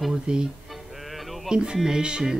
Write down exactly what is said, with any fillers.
for the information